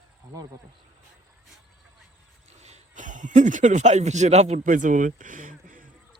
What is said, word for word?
ভালো কথা ভাই বসে রাপুট পাইছে